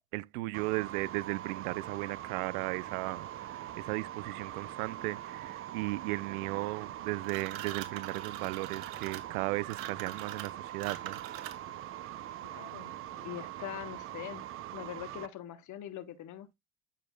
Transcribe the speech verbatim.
el tuyo desde, desde el brindar esa buena cara, esa, esa disposición constante, y, y el mío desde, desde el brindar esos valores que cada vez escasean más en la sociedad, ¿no? Claro. Y está, no sé, la verdad que la formación y lo que tenemos